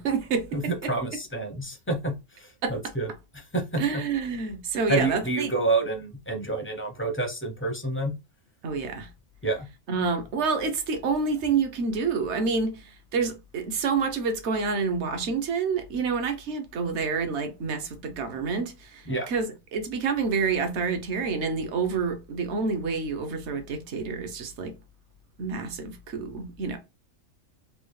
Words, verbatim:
The promise stands. That's good. So yeah, you, that's do you the... go out and, and join in on protests in person then? Oh yeah. Yeah. Um, well, it's the only thing you can do. I mean, there's so much of it's going on in Washington, you know, and I can't go there and like mess with the government. Yeah. Because it's becoming very authoritarian, and the over the only way you overthrow a dictator is just like massive coup, you know.